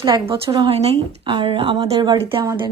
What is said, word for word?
এক বছরও হয় নাই আর আমাদের বাড়িতে আমাদের